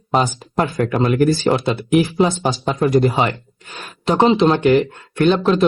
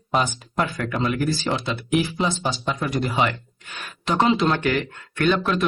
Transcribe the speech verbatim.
past perfect আমরা লিখে দিচ্ছি, অর্থাৎ ইফ প্লাস পাস্ট পারফেক্ট যদি হয় তখন তোমাকে ফিল আপ করতে